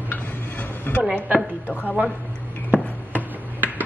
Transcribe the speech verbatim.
Poner tantito jabón.